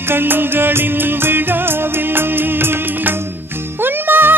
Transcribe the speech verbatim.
கண்களின் விழாவில்